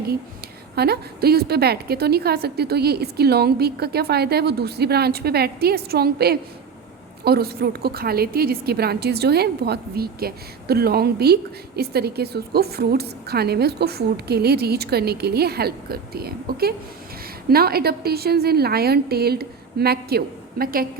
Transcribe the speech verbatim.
है ना, तो ये उस पर बैठ के तो नहीं खा सकती। तो ये इसकी लॉन्ग बीक का क्या फ़ायदा है, वो दूसरी ब्रांच पे बैठती है स्ट्रॉन्ग पे और उस फ्रूट को खा लेती है जिसकी ब्रांचेस जो है बहुत वीक है। तो लॉन्ग बीक इस तरीके से उसको फ्रूट्स खाने में, उसको फूड के लिए रीच करने के लिए हेल्प करती है। ओके, नाउ एडाप्टेशंस इन लायन टेल्ड मैक्यू मैकैक्यू